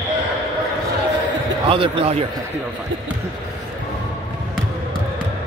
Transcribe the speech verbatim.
Oh, they're, oh, you're, you're fine.